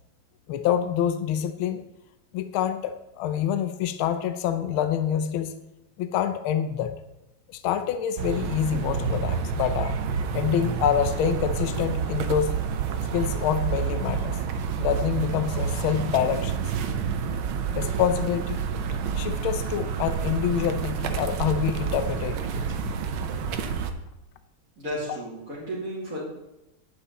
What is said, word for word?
Without those discipline, we can't, uh, even if we started some learning new skills, we can't end that. Starting is very easy most of the times, but uh, ending or uh, staying consistent in those skills what mainly matters. Learning becomes a self-direction. Responsibility shifts us to an individual thinking or how we interpret it. That's true. Continuing for